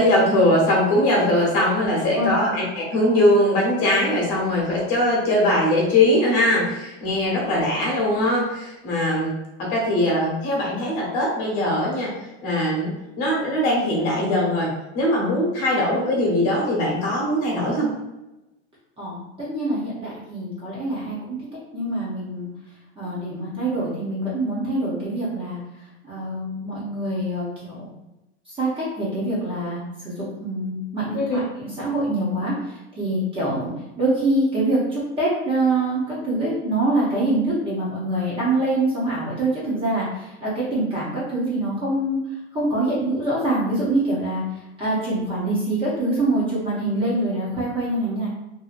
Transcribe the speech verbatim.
Giao thừa xong cúng giao thừa xong á là sẽ có Ừm. ăn hạt hướng dương, bánh trái rồi xong rồi phải chớ chơi bài giải trí nữa ha, nghe rất là đã luôn á. Mà thật ra thì, ờ, theo bạn thấy là Tết bây giờ á nha, là nó nó đang hiện đại dần rồi, nếu mà muốn thay đổi một cái điều gì đó thì bạn có muốn thay đổi không? Ờ, tất nhiên là hiện đại thì có lẽ là ai cũng thích ấy, nhưng mà mình, ờ, để mà thay đổi thì mình vẫn muốn thay đổi cái việc là, ờ, mọi người, ờ, kiểu, xa cách về cái việc là sử dụng, ừm, mạng điện Ừm. thoại, xã hội nhiều quá. Thì, kiểu, đôi khi cái việc chúc Tết, ơ, các thứ ấy, nó là cái hình thức để mà mọi người đăng lên sống ảo vậy thôi, chứ thực ra là, à, cái tình cảm các thứ thì nó không không có hiện hữu rõ ràng. Ví dụ như, kiểu là, à, chuyển khoản lì xì các thứ xong rồi chụp màn hình lên rồi là khoe khoe như này, như này.